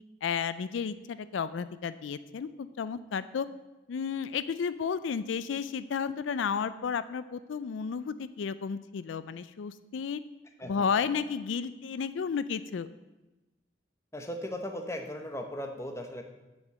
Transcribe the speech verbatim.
অ্যা নিজের ইচ্ছাটাকে অগ্রাধিকার দিয়েছেন। খুব চমৎকার! তো উম একটু যদি বলতেন যে সেই সিদ্ধান্তটা নেওয়ার পর আপনার প্রথম অনুভূতি কিরকম ছিল? মানে স্বস্তি, ভয় নাকি গিল্টি নাকি অন্য কিছু? না, সত্যি কথা বলতে এক ধরনের অপরাধ বোধ আসলে